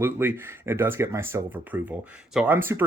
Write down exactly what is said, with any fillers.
absolutely, it does get my seal of approval. So I'm super